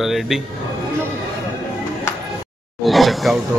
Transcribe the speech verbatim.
ready checkout हो